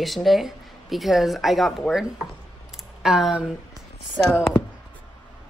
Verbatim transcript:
day because I got bored. Um, so